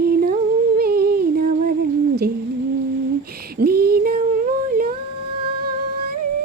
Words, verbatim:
నవ్వే నవరంజని నీ నవ్వులో